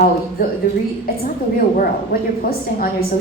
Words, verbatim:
Oh, the, the re- it's not the real world. What you're posting on your social